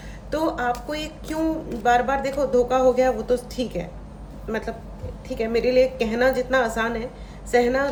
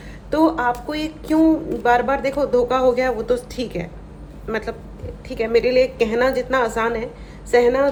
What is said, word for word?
तो आपको ये क्यों बार बार, देखो धोखा हो गया वो तो ठीक है, मतलब ठीक है, मेरे लिए कहना जितना आसान है सहना